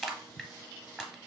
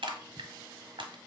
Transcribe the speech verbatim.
(no speech)